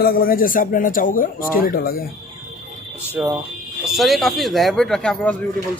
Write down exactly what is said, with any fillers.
अलग अलग है, जैसे आप लेना चाहोगे उसके रेट अलग है। अच्छा सर, ये काफ़ी रेयर वेट रखे हैं आपके पास ब्यूटीफुल